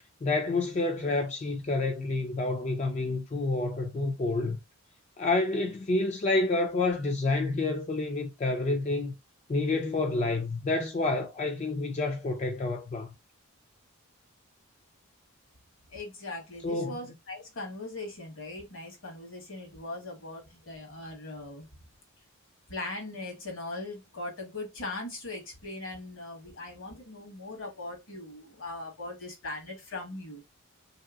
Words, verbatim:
The atmosphere traps heat correctly without becoming too hot or too cold. And it feels like Earth was designed carefully with everything needed for life. That's why I think we just protect our planet. Exactly. This So, was a nice conversation, right? Nice conversation. It was about the, our uh, planets and all. Got a good chance to explain, and uh, we, I want to know more about you, uh, about this planet from you.